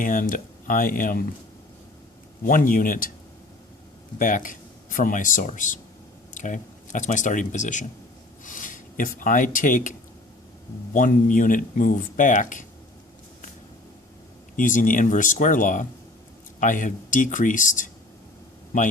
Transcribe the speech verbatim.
and I am one unit back from my source. Okay, that's my starting position. If I take one unit move back using the inverse square law, I have decreased